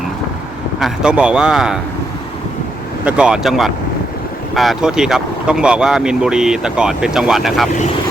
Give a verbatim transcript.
อ่ะต้องบอกว่าแต่ก่อนจังหวัดอ่าโทษทีครับต้องบอกว่ามีนบุรีแต่ก่อนเป็นจังหวัดนะครับ